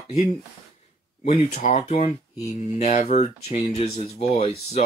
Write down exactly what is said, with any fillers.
he, when you talk to him, he never changes his voice. So